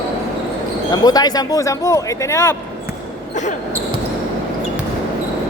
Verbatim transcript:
Sampu tayo, sampu, sampu. Eighteen up.